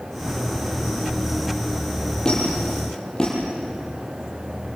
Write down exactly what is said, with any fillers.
(no speech)